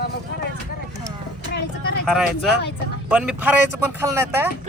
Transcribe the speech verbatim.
फराळीचं पण मी फरायचं पण खाल्लं नाही.